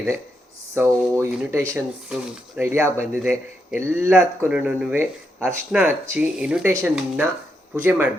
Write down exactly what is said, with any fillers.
ಇದೆ. ಸೊ ಇನ್ವಿಟೇಷನ್ಸು ರೆಡಿಯಾಗಿ ಬಂದಿದೆ. ಎಲ್ಲದಕ್ಕೂ ಅರಿಶಿನ ಹಚ್ಚಿ ಇನ್ವಿಟೇಷನ್ನ ಪೂಜೆ ಮಾಡಿ